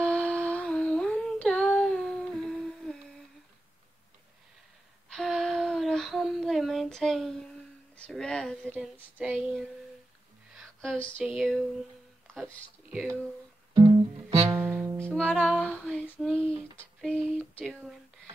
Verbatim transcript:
Maintain this residence, staying close to you, close to you. So what I always need to be doing